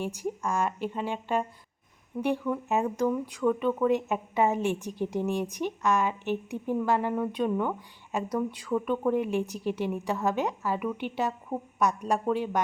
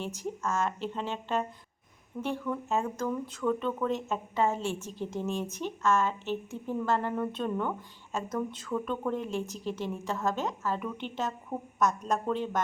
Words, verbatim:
নিয়েছি। আর এখানে একটা দেখুন একদম ছোট করে একটা লেচি কেটে নিয়েছি। আর এই টিফিন বানানোর জন্য একদম ছোট করে লেচি কেটে নিতে হবে। আর রুটিটা খুব পাতলা করে